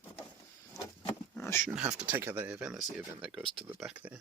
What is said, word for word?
I shouldn't have to take out that event. That's the event that goes to the back there.